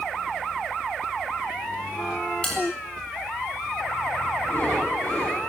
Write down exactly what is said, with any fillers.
(no speech)